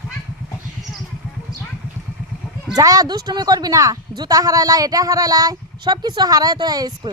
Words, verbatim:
যায়া দুষ্টুমি করবি না, জুতা হারাইলা, এটা হারাইলা, সব কিছু হারাই তো স্কুল।